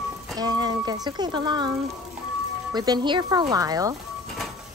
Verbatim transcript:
And guys who came along, we've been here for a while.